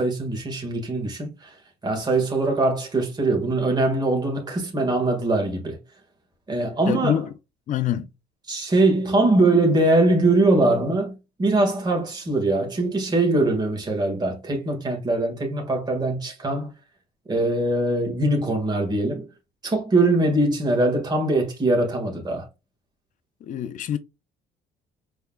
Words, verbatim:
sayısını düşün, şimdikini düşün. Yani sayısı olarak artış gösteriyor. Bunun önemli olduğunu kısmen anladılar gibi. Ee, ama bu, aynen. şey tam böyle değerli görüyorlar mı? Biraz tartışılır ya. Çünkü şey görülmemiş herhalde. Teknokentlerden, teknoparklardan çıkan e, unicornlar diyelim. Çok görülmediği için herhalde tam bir etki yaratamadı daha. Şimdi